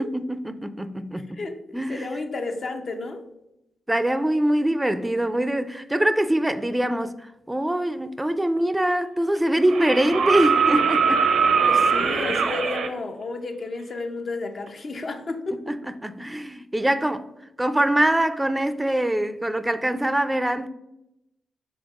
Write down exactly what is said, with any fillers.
Sería muy interesante, ¿no? Estaría muy, muy divertido, muy diver- Yo creo que sí ve- diríamos, oye, oye, mira, todo se ve diferente. Pues sí, así diríamos, oye, qué bien se ve el mundo desde acá arriba. Y ya como conformada con este, con lo que alcanzaba a ver antes.